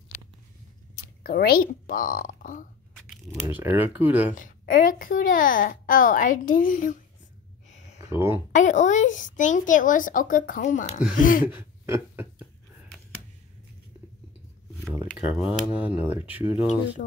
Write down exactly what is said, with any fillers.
Great ball. There's Arrokuda. Arrokuda. Oh, I didn't know. Cool. I always think it was Okakoma. Another Carvana, another Chudon.